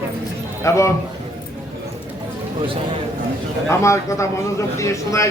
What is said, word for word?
এবং আমার কথা মনোযোগ দিয়ে শোনায়